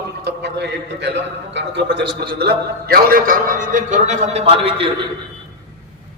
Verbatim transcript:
ತಪ್ಪು ಮಾಡಿದಾಗ ಹೇಗೆ ಎಲ್ಲ ಕಾನೂನು ಕ್ರಮ ಜರುಗಿಸೋದ್ರಿಂದ ಯಾವುದೇ ಕಾನೂನಿನಿಂದ ಕರುಣೆ ಮತ್ತೆ ಮಾನವೀಯತೆ ಇರಬೇಕು.